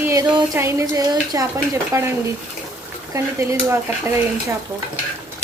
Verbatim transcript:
ఏదో చైనీస్ ఏదో చేప అని చెప్పాడండి, కానీ తెలీదు కరెక్ట్గా ఏం చేప.